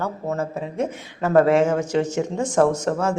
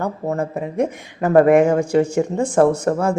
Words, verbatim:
போன பிறகு நம்ம வேக வச்சு வச்சுருந்த சவுசவை அது